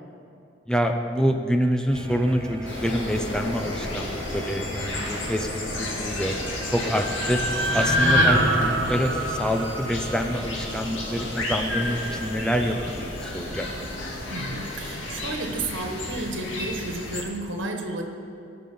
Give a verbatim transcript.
Ya, bu günümüzün sorunu çocukların beslenme alışkanlıkları, yani, bu fast food kültürü de çok arttı. Aslında ben çocuklara sağlıklı beslenme alışkanlıkları kazandırmak için neler yapabiliriz soracaktım. Hımm. Şöyle ki sağlıklı yiyecekleri çocukların kolayca ula